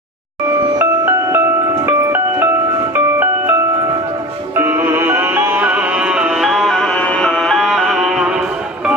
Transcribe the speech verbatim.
(no speech)